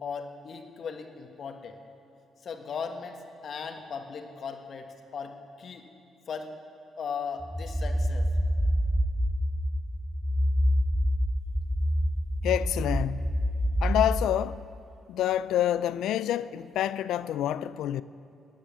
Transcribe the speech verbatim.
are equally important. So governments and public corporates are key for uh, this success. Excellent. And also that uh, the major impact of the water pollution.